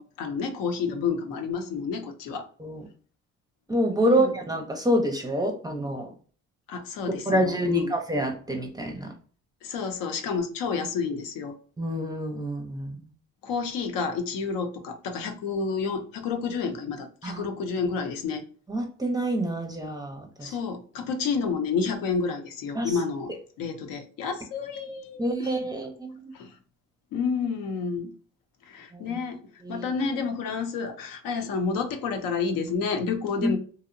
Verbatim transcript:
あのね、コーヒーの文化もありますもんね、こっちは。そうもうボローニャなんかそうでしょあの、あ、そうここですよ。ら中にカフェあってみたいな。そうそう、しかも超安いんですよ。うんうんうんコーヒーがいちユーロとか、だからひゃくよん、ひゃくろくじゅうえんか、今だとひゃくろくじゅうえんぐらいですね。変わってないな、じゃあ、私。そう、カプチーノもね、にひゃくえんぐらいですよ、今のレートで。安い。へえ。うん。ね、またね、でもフランス、あやさん戻ってこれたらいいですね。旅行でも